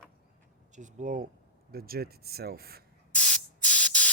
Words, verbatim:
just blow the jet itself.